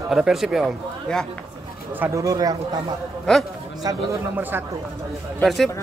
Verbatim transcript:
Ada Persib ya Om? Ya, sadulur yang utama. Hah? Sadulur nomor satu. Persib?